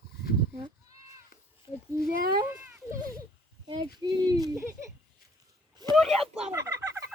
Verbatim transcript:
কি রে কি ওরে বাবা